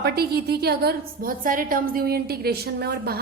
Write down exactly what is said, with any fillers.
property की थी कि अगर बहुत सारे टर्म्स दी हुई इंटीग्रेशन में और बाहर